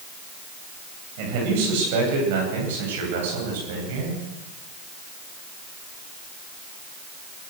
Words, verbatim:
And have you suspected, and I think since your vessel has been here,